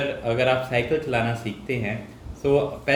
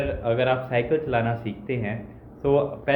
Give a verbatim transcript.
अगर आप साइकिल चलाना सीखते हैं तो